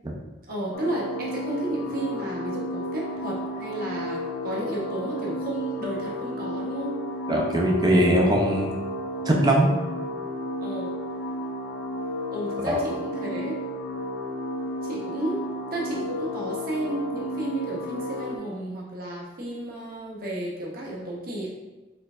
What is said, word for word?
Ờ, tức là em sẽ không thích những phim mà ví dụ có phép thuật hay là có những yếu tố mà, kiểu, không đời thật không có, đúng không? Đó, kiểu kiểu vậy em không thích lắm. Ờ. Ừ, thực ra Ờ. chị cũng thế. Chị cũng tức là chị cũng có xem những phim như kiểu phim siêu anh hùng hoặc là phim, ơ, về, kiểu, các yếu tố kỳ